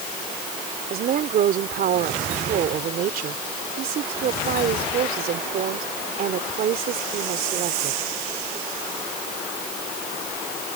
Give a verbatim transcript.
As man grows in power and control over nature, he seeks to apply these forces in forms and at places he has selected.